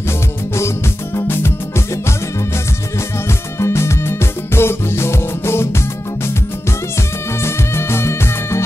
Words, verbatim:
(no speech)